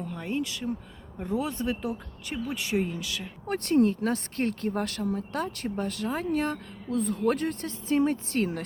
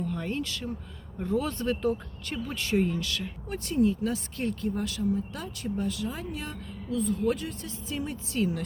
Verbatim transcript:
іншим, розвиток чи будь-що інше. Оцініть, наскільки ваша мета чи бажання узгоджуються з цими цінностями.